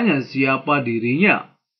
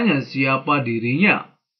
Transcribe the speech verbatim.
siapa dirinya.